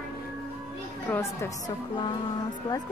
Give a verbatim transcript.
Просто все класс, класс.